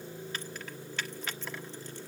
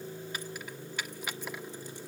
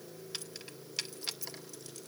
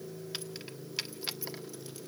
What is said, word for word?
(no speech)